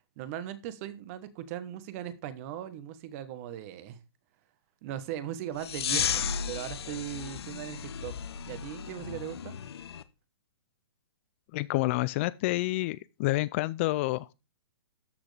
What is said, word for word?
Normalmente soy más de escuchar música en español y música como de, no sé, música más de viejo, pero ahora estoy, estoy más en el hip hop. ¿Y a ti qué música te gusta? Y como lo mencionaste ahí, de vez en cuando